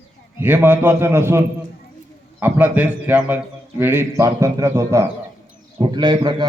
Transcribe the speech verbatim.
हे महत्वाचं नसून आपला देश त्या वेळी पारतंत्र्यात होता, कुठल्याही प्रकार